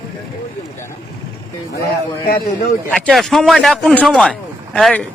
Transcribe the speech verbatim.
আচ্ছা সময়টা কোন সময়?